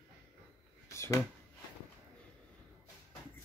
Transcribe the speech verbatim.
Все.